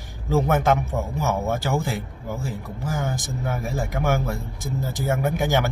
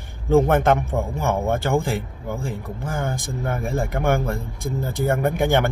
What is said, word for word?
luôn quan tâm và ủng hộ cho Hữu Thiện. Và Hữu Thiện cũng xin gửi lời cảm ơn và xin tri ân đến cả nhà mình.